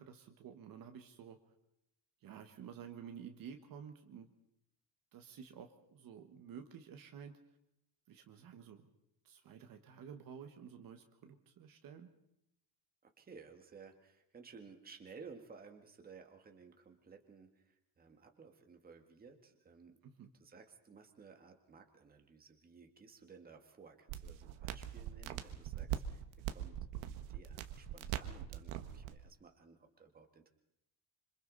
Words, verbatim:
das zu drucken. Und dann habe ich so, ja, ich würde mal sagen, wenn mir 'ne Idee kommt und das sich auch so möglich erscheint, würde ich mal sagen, so zwei drei Tage brauche ich, um so 'n neues Produkt zu erstellen. Okay, also ist ja ganz schön schnell und vor allem bist du da ja auch in den kompletten, ähm, Ablauf involviert. Ähm, du Mhm. sagst, du machst 'ne Art Marktanalyse. Wie gehst du denn da vor? Kannst du da so 'n Beispiel nennen, wenn du sagst: „Mir kommt die Idee einfach spontan und dann gucke ich mir erst mal an, ob da überhaupt Inter“